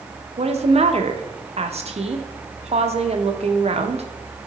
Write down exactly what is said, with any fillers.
"What is the matter?" asked he, pausing and looking round.